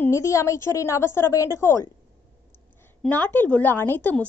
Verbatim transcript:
நிதி அமைச்சரின் அவசர வேண்டுகோள். நாட்டில் உள்ள அனைத்து